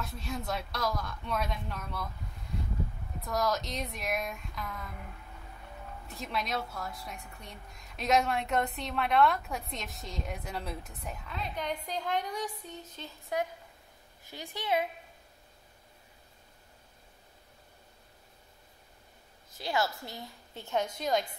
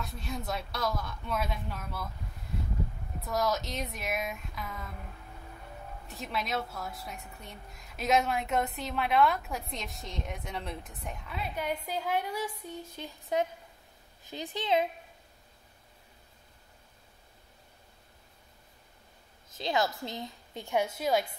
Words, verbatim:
wash my hands like a lot more than normal. It's a little easier um, to keep my nail polish nice and clean. You guys want to go see my dog? Let's see if she is in a mood to say hi. Alright guys, say hi to Lucy. She said she's here. She helps me because she likes